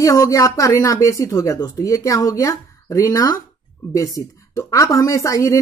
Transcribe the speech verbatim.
ये हो गया आपका ऋणावेशित हो गया दोस्तों, ये क्या हो गया ऋणावेशित। तो आप हमेशा ये